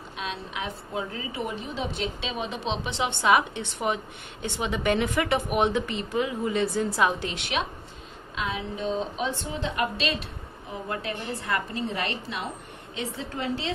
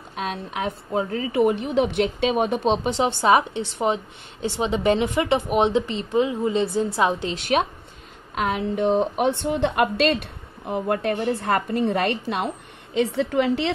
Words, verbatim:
and I've already told you the objective or the purpose of S A C is for is for the benefit of all the people who lives in South Asia, and uh, also the update uh, whatever is happening right now is the twentieth